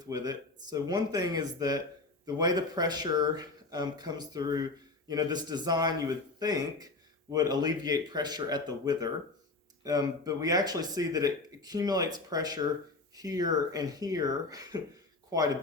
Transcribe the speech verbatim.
with it. So one thing is that the way the pressure um, comes through, you know, this design you would think would alleviate pressure at the wither, um, but we actually see that it accumulates pressure here and here quite a